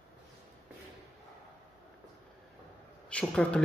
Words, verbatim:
شقق